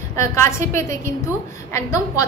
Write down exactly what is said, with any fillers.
কাছে পেতে কিন্তু একদম